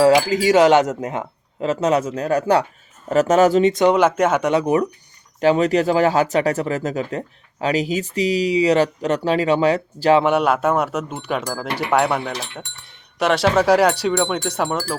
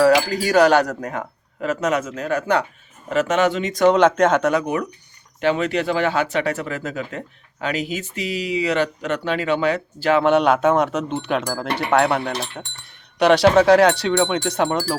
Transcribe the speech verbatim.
आपली ही र लाजत नाही, हा रत्ना लाजत नाही. रत्ना रत्नाला अजून ही चव लागते हाताला गोड, त्यामुळे ती याचा माझा हात चाटायचा प्रयत्न करते. आणि हीच ती रत रत्ना आणि रमा आहेत ज्या आम्हाला लाता मारतात दूध काढताना, त्यांचे पाय बांधायला लागतात. तर अशा प्रकारे आजची व्हिडिओ आपण इथेच थांबवत.